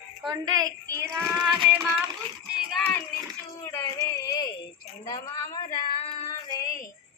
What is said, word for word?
కొండ ఎక్కిరావే మా బుచ్చిగాన్ని చూడవే చందమామ రావే